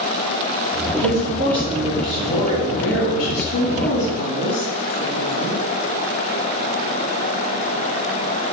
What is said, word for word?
It is the first English story in Bear versus Twin Hills bundles, said Martin.